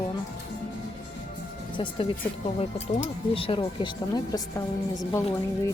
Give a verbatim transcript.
Це сто відсотків котон і широкі штани представлені з балонів.